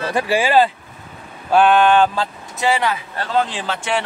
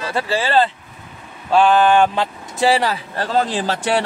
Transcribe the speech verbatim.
nội thất ghế đây. Và mặt trên này, đây các bác nhìn mặt trên